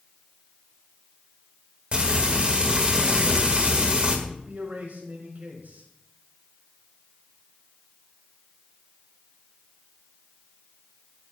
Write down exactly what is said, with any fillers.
Be erased in any case.